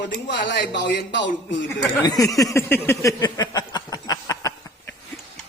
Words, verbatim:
ถึงว่าไล่เบายังเบ้าลูกปืนเลย